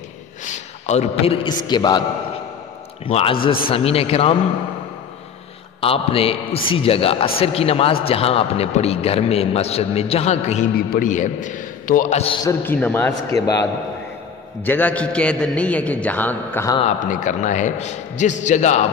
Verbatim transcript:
और फिर इसके बाद मुअज़्ज़ज़ सामीन किराम, आपने उसी जगह असर की नमाज जहाँ आपने पढ़ी, घर में, मस्जिद में, जहाँ कहीं भी पढ़ी है, तो असर की नमाज के बाद जगह की कैद नहीं है कि जहाँ कहाँ आपने करना है, जिस जगह आप